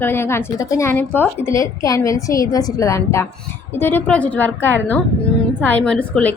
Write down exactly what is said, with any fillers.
ഞാൻ കാണിച്ചു. ഇതൊക്കെ ഞാനിപ്പോൾ ഇതിൽ ക്യാൻവയിൽ ചെയ്ത് വെച്ചിട്ടുള്ളതാണ് കേട്ടോ. ഇതൊരു പ്രൊജക്റ്റ് വർക്കായിരുന്നു സായിമോൻ്റെ സ്കൂളിലേക്ക്